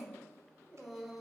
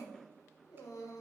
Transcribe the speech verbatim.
(no speech)